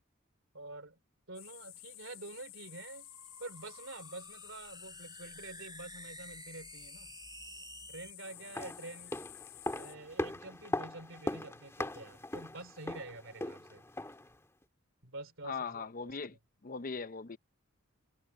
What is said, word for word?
और दोनों ठीक है, दोनों ही ठीक है। पर बस ना, बस में थोड़ा वो फ्लेक्सिबिलिटी रहती है, बस हमेशा मिलती रहती है ना। ट्रेन का क्या है, ट्रेन एक चलती दो चलती ट्रेनें चलती हैं, ठीक है, तो बस सही रहेगा मेरे हिसाब से। बस का हाँ हाँ, वो भी है, वो भी है, वो भी।